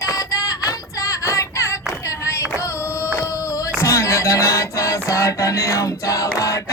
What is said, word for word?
दादा आमचा आटा कुठं हाय हो, सांगधनाचा साठ आणि आमचा वाटा